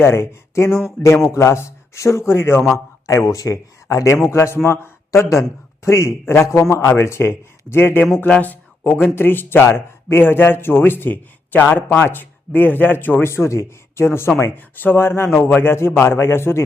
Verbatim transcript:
ત્યારે તેનો demo class શરૂ કરી દેવામાં આવ્યો છે. આ ડેમો ક્લાસમાં તદ્દન ફ્રી રાખવામાં આવેલ છે. જે ડેમો ક્લાસ ઓગણત્રીસ ચાર બે હજાર ચોવીસથી ચાર પાંચ બે હજાર ચોવીસ સુધી, જેનો સમય સવારના નવ વાગ્યાથી બાર વાગ્યા સુધી